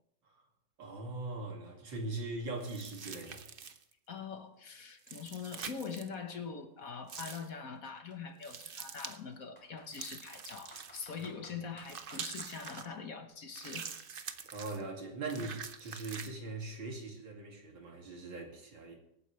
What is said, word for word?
哦，了解，所以你是药剂师之类的。呃，怎么说呢？因为我现在就呃搬到加拿大，就还没有加拿大的那个药剂师牌照，所以我现在还不是加拿大的药剂师。哦，了解。那你就是之前学习是在那边学的吗？还是是在其他地？